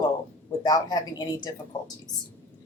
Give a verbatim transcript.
flow without having any difficulties.